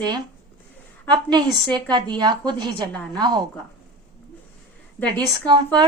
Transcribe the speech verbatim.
से अपने हिस्से का दिया खुद ही जलाना होगा। The discomfort